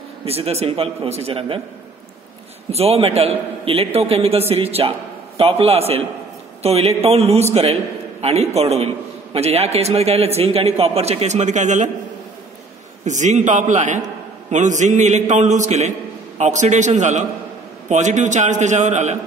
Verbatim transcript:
This is the simple procedure आहे. जो metal electrochemical सिरीजच्या टॉपला असेल तो इलेक्ट्रॉन लूज करेल आणि कोरड होईल. म्हणजे ह्या केसमध्ये काय झालं, झिंक आणि कॉपरच्या केसमध्ये काय झालं, झिंक टॉपला आहे म्हणून झिंकने इलेक्ट्रॉन लूज केले, ऑक्सिडेशन झालं, पॉझिटिव्ह चार्ज त्याच्यावर आला